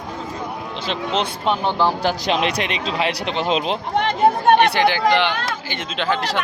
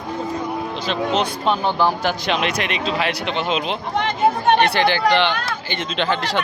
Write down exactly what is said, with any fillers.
পঁচপান্ন দাম চাচ্ছি আমরা। এই সাইডে একটু ভাইয়ের সাথে কথা বলবো। এই সাইডে একটা, এই যে দুইটা হাড্ডির সাথে